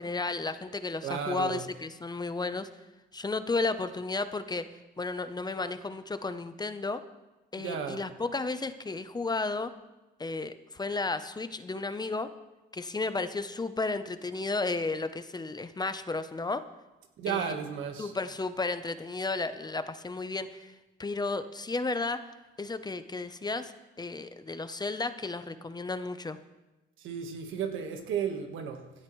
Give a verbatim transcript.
general, la gente que los ha jugado dice Claro. que son muy buenos. Yo no tuve la oportunidad porque, bueno, no, no me manejo mucho con Nintendo. Eh, y las Ya. pocas veces que he jugado eh, fue en la Switch de un amigo que sí me pareció súper entretenido eh, lo que es el Smash Bros, ¿no? Ya, el Eh, Smash. súper, súper entretenido, la, la pasé muy bien. Pero sí es verdad eso que, que decías eh, de los Zelda que los recomiendan mucho. Sí, sí, fíjate, es que, el, bueno,